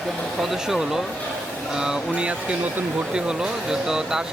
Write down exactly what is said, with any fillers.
সদস্য হলো, উনি আজকে নতুন ভর্তি হলো, তো তার